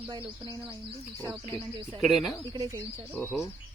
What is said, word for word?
అబ్బాయిల ఉపనయనం అయింది, దీక్షా ఉపనయనం చేశారు. ఇక్కడేనా? ఇక్కడే చేయించారు. ఓహో.